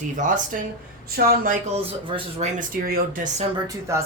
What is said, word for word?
Steve Austin, Shawn Michaels versus Rey Mysterio, December two thousand